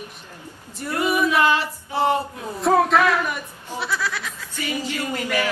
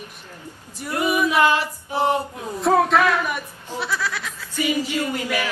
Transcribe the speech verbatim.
Do not open. Do not open. Stingy women.